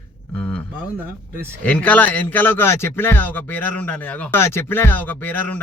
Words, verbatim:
బాగుందా వెనకాల వెనకాల ఒక చెప్పినా ఒక బేరర్ ఉండాలి చెప్పినా ఒక బేరర్ ఉండాలి